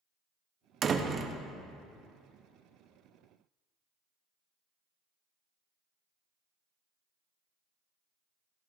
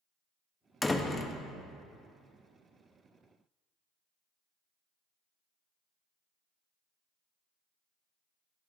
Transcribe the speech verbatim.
(no speech)